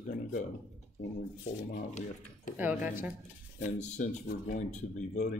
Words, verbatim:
going to go. When we pull them out, we have to put them oh, gotcha. in. And since we're going to be voting